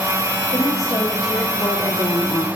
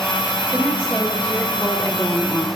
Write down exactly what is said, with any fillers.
Do not stay with your code again.